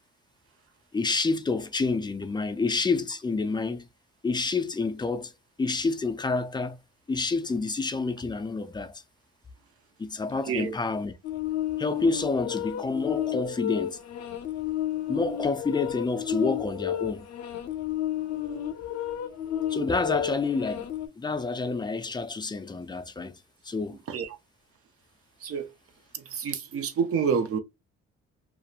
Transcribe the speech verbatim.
A shift of change in the mind, a shift in the mind, a shift in thought, a shift in character, a shift in decision making and all of that. It's about Yeah. empowerment, helping someone to become more confident, more confident enough to work on their own. So that's actually like that's actually my extra two cents on that, right? So Yeah. So it's, you, you've spoken well, bro.